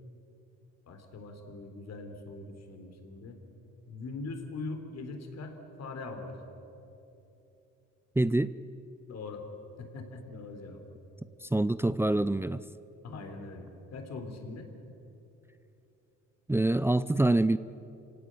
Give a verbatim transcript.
Başka başka bir güzel bir soru düşünelim şimdi. Gündüz uyup gece çıkar, fare avlar. Kedi. Doğru. Doğru cevap. Sonda toparladım biraz. Aynen öyle. Kaç oldu şimdi? Ee, altı tane bil